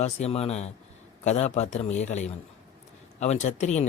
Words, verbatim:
சுவாரஸ்யமான கதாபாத்திரம் ஏகலைவன். அவன் சத்திரியன்